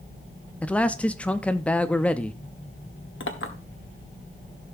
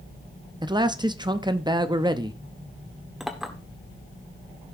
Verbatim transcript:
At last his trunk and bag were ready.